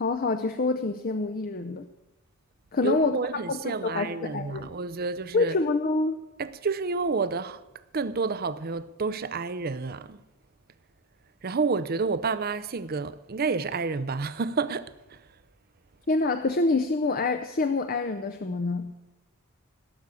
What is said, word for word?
好好，其实我挺羡慕 E 人的，可能我有我也很大部分羡慕 I 都还是 人 I 啊，人。我觉得就是，为什么呢？哎，就是因为我的好更多的好朋友都是 I 人啊，然后我觉得我爸妈性格应该也是 I 人吧。天呐，可是你羡慕 I 羡慕 I 人的什么呢？